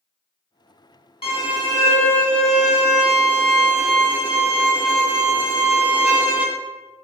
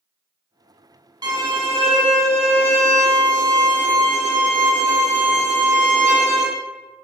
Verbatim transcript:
(no speech)